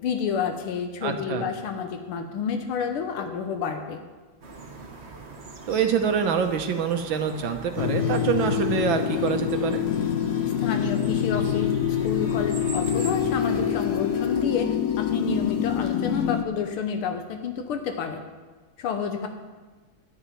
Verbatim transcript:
Video আছে, ছবি আচ্ছা। বা সামাজিক মাধ্যমে ছড়ালেও আগ্রহ বাড়বে। তো এই যে ধরেন আরো বেশি মানুষ যেন জানতে পারে তার জন্য আসলে আর কি করা যেতে পারে? স্থানীয় কৃষি অফিস, স্কুল, কলেজ অথবা সামাজিক সংগঠন দিয়ে আপনি নিয়মিত আলোচনা বা প্রদর্শনীর ব্যবস্থা কিন্তু করতে পারেন। সহজ